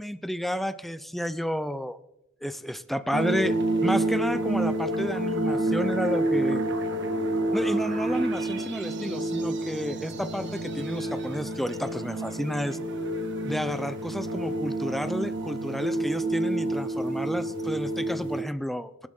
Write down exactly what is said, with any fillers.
me intrigaba, que decía yo, es, está padre, más que nada como la parte de animación era lo que, no, y no, no la animación sino el estilo, sino que esta parte que tienen los japoneses que ahorita pues me fascina es de agarrar cosas como culturales, culturales que ellos tienen y transformarlas, pues en este caso por ejemplo